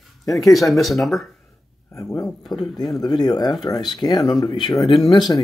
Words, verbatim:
And in case I miss a number, I will put it at the end of the video after I scan them to be sure I didn't miss any.